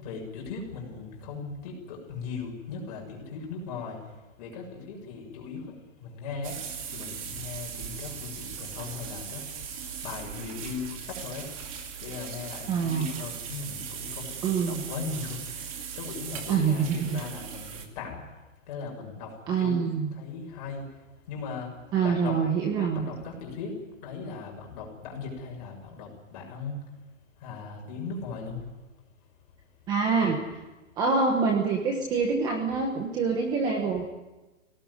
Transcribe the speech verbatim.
Về tiểu thuyết mình không tiếp cận nhiều, nhất là tiểu thuyết nước ngoài. Về các tiểu thuyết thì chủ yếu mình nghe thì mình nghe từ các phương tiện truyền thông hay là các bài review sách thôi ấy. Để là nghe lại ừ. cho mình cũng không ừ. đọc quá nhiều. Cái quyển là ừ. thực ra là mình tặng, cái là mình đọc ừ. thấy hay. Nhưng mà à, bạn đọc hiểu rồi. Bạn đọc các tiểu thuyết đấy là bạn đọc bản dịch hay là bạn đọc bản à, tiếng nước ngoài luôn? À, ờ, mình thì cái skill tiếng Anh nó cũng chưa đến cái level